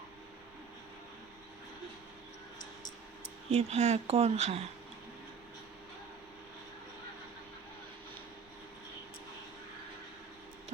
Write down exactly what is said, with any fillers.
ยี่สิบห้าก้อนค่ะ